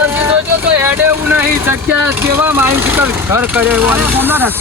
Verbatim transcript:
એવું નહીં જગ્યા કેવા માહિતી ઘર કરે